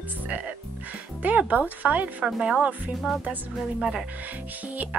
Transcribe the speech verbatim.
it's, uh, they're both fine for male or female, doesn't really matter. He